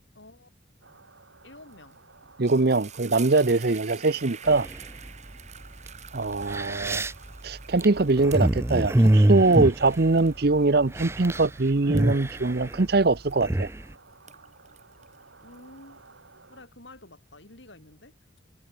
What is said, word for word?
어, 일곱 명. 일곱 명. 거기 남자 넷에 여자 셋이니까, 어, 캠핑카 빌리는 게 낫겠다, 야. 음. 숙소 잡는 비용이랑 캠핑카 빌리는 비용이랑 큰 차이가 없을 것 같아. 음, 그래, 그 말도 맞다. 일리가 있는데?